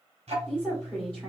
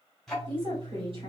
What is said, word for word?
These are pretty